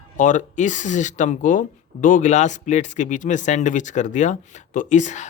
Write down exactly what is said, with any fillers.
और इस सिस्टम को दो गिलास प्लेट्स के बीच में सैंडविच कर दिया। तो इस